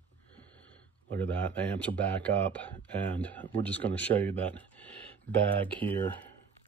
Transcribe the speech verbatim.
Look at that, the amps are back up, and we're just going to show you that bag here.